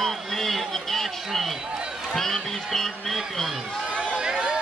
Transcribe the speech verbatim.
Ray with extra. Palm Beach Garden Makers.